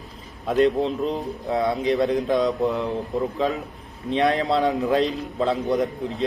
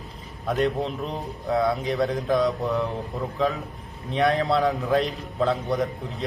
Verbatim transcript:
அதேபோன்று அங்கே வருகின்ற பொருட்கள் நியாயமான நிறையில் வழங்குவதற்குரிய